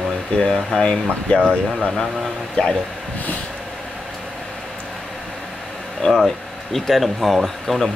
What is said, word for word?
Ngoài kia hai mặt trời đó là nó, nó chạy được. Rồi với cái đồng hồ nè, cái đồng